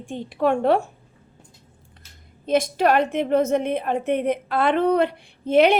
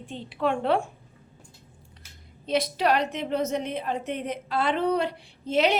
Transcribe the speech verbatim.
ರೀತಿ ಇಟ್ಕೊಂಡು ಎಷ್ಟು ಅಳತೆ ಬ್ಲೌಸಲ್ಲಿ ಅಳತೆ ಇದೆ ಆರೂವರೆ ಏಳು